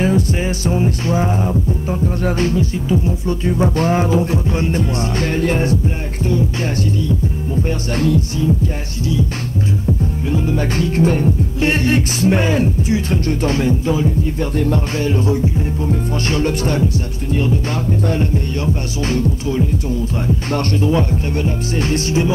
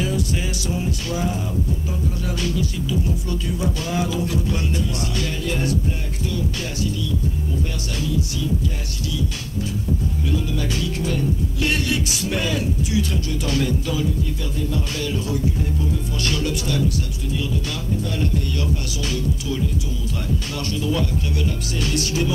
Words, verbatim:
C'est son histoire. Pourtant quand j'arrive ici tout mon flot tu vas voir. Donc reconnais-moi. Alias Blackton Cassidy. Mon frère c'est Missing Cassidy. Le nom de ma clique humaine, les X-Men. Tu traînes, je t'emmène dans l'univers des Marvel. Reculer pour me franchir l'obstacle. S'abstenir de marque n'est pas la meilleure façon de contrôler ton track. Marche droit, crève l'abcès, décidément.